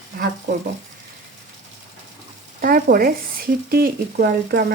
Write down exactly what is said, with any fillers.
ভাগ করব। তারপরে সিটি ইকুয়াল টু আমরা